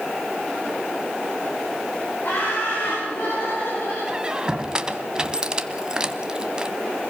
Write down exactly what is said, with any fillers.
(no speech)